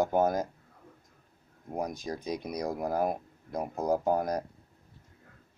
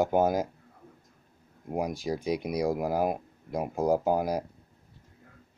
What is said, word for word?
up on it. Once you're taking the old one out, don't pull up on it.